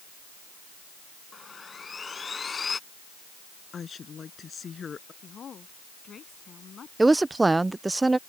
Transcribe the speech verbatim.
I should like to see her. Behold, Drakestail much. It was a plan that the Senate